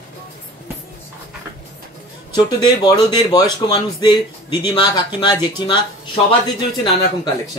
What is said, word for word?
ছোটদের, বড়দের, বয়স্ক মানুষদের, দিদিমা, কাকিমা, জেঠিমা সবার জন্য হচ্ছে নানা রকম কালেকশন।